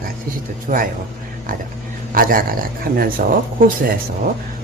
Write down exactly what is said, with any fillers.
지시도 좋아요. 아작, 아작아작 하면서 코스에서